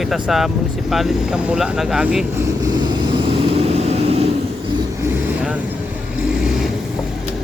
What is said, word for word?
Kita sa municipality Kamula nag-agi. Ayan.